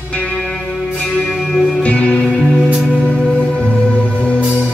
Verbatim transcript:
(no speech)